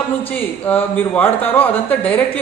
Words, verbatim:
నుంచి మీరు వాడతారో అదంతా డైరెక్ట్లీ